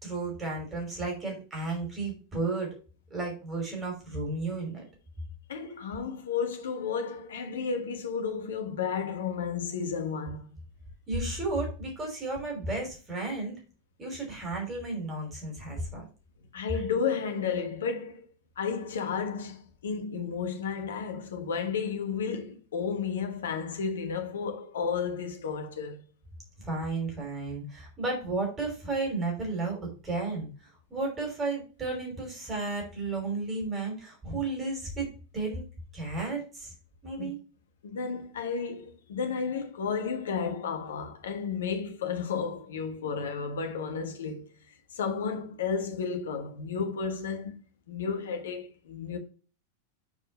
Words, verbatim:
throw tantrums like an angry bird, like version of Romeo in it. And I'm forced to watch every episode of your Bad Romance season one. You should, because you're my best friend. You should handle my nonsense as well. I do handle it, but I charge in emotional tax. So one day you will owe me a fancy dinner for all this torture. Fine, fine. But what if I never love again? What if I turn into sad, lonely man who lives with ten cats? Maybe. Then I then I will call you Cat Papa and make fun of you forever. But honestly, someone else will come. New person, new headache, new